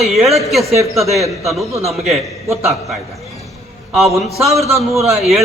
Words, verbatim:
ಏಳಕ್ಕೆ ಸೇರ್ತದೆ ಅಂತ ಅನ್ನೋದು ನಮಗೆ ಗೊತ್ತಾಗ್ತಾ ಇದೆ. ಆ ಒಂದು ಸಾವಿರದ ನೂರ ಏಳು